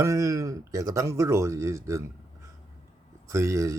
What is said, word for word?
깨끗한 거로 거의